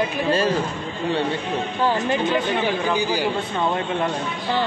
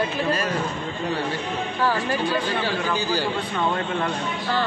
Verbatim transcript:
మెట్లు